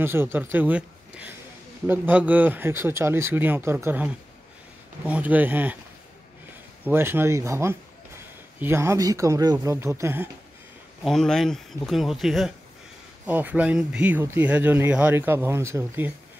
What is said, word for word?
से उतरते हुए लगभग एक सौ चालीस सीढ़ियाँ उतरकर हम पहुंच गए हैं वैष्णवी भवन। यहाँ भी कमरे उपलब्ध होते हैं, ऑनलाइन बुकिंग होती है, ऑफलाइन भी होती है जो निहारिका भवन से होती है।